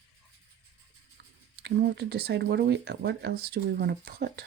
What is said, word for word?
And we'll have to decide what do we what else do we want to put.